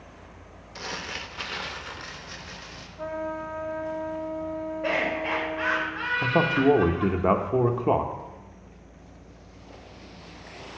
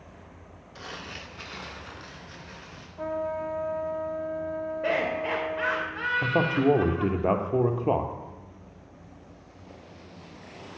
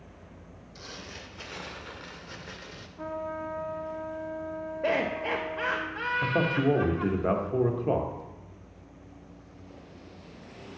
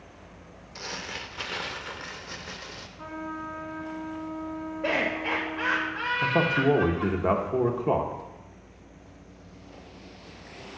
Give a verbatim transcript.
I thought you always did about four o'clock.